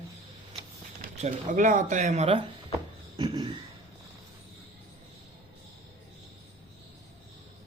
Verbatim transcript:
चलो अगला आता है हमारा